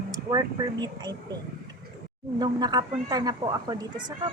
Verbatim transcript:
work permit, I think. Nung nakapunta na po ako dito sa